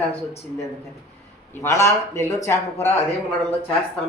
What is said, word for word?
వచ్చింది అందుకని ఇవాళ నెల్లూరు చేపల కూర అదే మోడల్లో చేస్తాను.